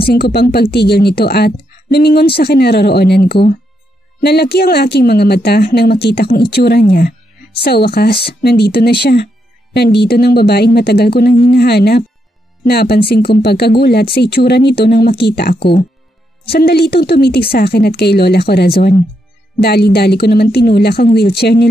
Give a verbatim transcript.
Sin ko pang pagtigil nito at lumingon sa kinaroroonan ko. Nalaki ang aking mga mata nang makita kong itsura niya. Sa wakas, nandito na siya. Nandito ng babaeng matagal ko nang hinahanap. Napansin kong pagkagulat sa itsura nito nang makita ako. Sandali itong tumitig sa akin at kay Lola Corazon. Dali-dali ko naman tinulak ang wheelchair ni